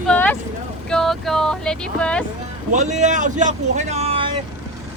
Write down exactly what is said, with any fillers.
first go go lady first หัวเรือเอาเชือกผูกให้หน่อย